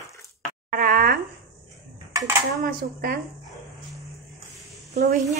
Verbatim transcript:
Sekarang kita masukkan kluwihnya.